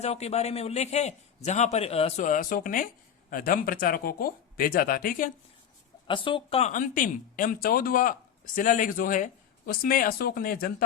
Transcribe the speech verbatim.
राजाओं के बारे में उल्लेख है जहां पर अशोक ने धम्म प्रचारकों को भेजा था। ठीक है, अशोक का अंतिम एवं चौदहवां शिलालेख जो है उसमें अशोक ने जनता